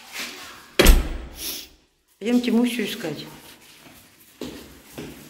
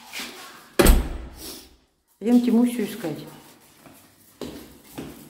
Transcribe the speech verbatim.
Пойдемте Мусю искать.